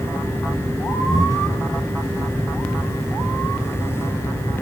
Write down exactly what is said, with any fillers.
(no speech)